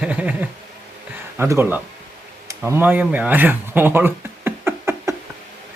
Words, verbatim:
അത് കൊള്ളാം. അമ്മായിയമ്മ ആരാ മോള്?